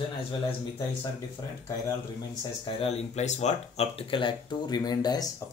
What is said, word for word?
as well as methyls are different. Chiral remains as chiral implies what? Optical active remained as